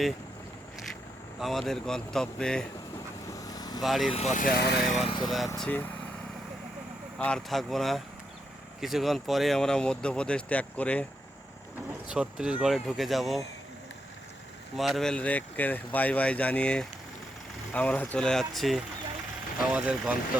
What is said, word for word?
আমাদের গন্তব্যে বাড়ির পথে আমরা এবার চলে যাচ্ছি, আর থাকবো না। কিছুক্ষণ পরে আমরা মধ্যপ্রদেশ ত্যাগ করে ছত্তিশগড়ে ঢুকে যাব। মার্বেল রেককে বাই বাই জানিয়ে আমরা চলে যাচ্ছি আমাদের গন্তব্যে।